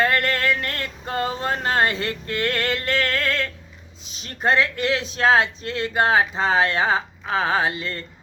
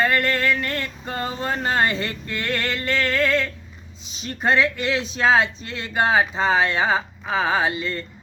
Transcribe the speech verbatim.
वेळेने कवन हे केले, शिखर यशाचे गाठाया आले.